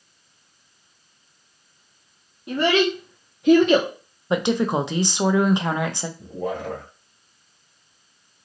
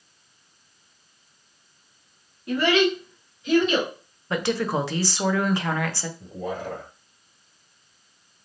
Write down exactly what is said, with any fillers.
You ready? Here we go. But difficulties sure to encounter at such. Guarra.